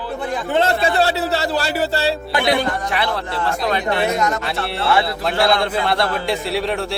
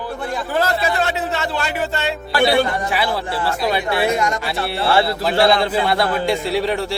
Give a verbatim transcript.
छान वाटते, मस्त वाटते आणि मंडळातर्फे माझा बर्थडे सेलिब्रेट होते.